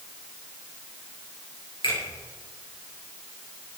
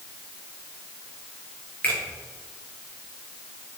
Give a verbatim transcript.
(no speech)